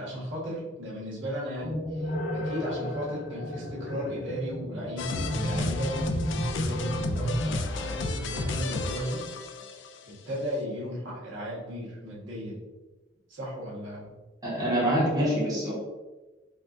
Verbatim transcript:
عشان خاطر ده بالنسبة لي أنا يعني، أكيد عشان خاطر كان في استقرار إداري ولعيبة ابتدى يجيلهم حق رعاية كبير ماديا، صح ولا لأ؟ انا معاك ماشي، بس